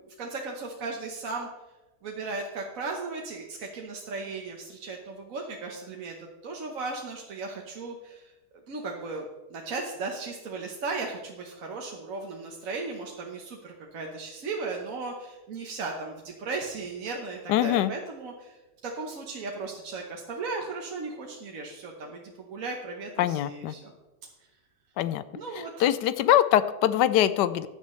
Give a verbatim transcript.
В конце концов, каждый сам выбирает, как праздновать и с каким настроением встречать Новый год. Мне кажется, для меня это тоже важно, что я хочу, ну, как бы, начать, да, с чистого листа. Я хочу быть в хорошем, ровном настроении. Может, там не супер какая-то счастливая, но не вся там в депрессии, нервная и так далее. Мгм. Поэтому в таком случае я просто человека оставляю, хорошо, не хочешь, не режь. Все, там, иди погуляй, проветрись и Понятно. все. Понятно. Ну То вот. есть для тебя, вот так, подводя итоги